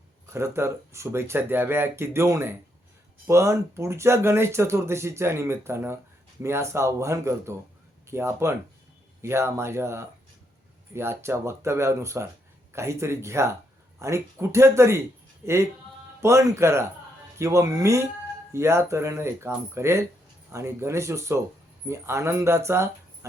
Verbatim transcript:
खरं तर शुभेच्छा द्याव्या की देऊ नये, पण पुढच्या गणेश चतुर्दशीच्या निमित्तानं मी असं आव्हान करतो की आपण ह्या माझ्या या आजच्या वक्तव्यानुसार काहीतरी घ्या आणि कुठेतरी एक पण करा किंवा मी या तऱ्हेनं हे काम करेल आणि गणेशोत्सव मी आनंदाचा